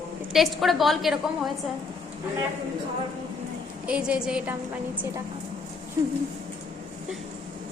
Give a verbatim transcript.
Test করে বল কিরকম হয়েছে। এই যে যে এটা আমি বানিয়েছি এটা খা।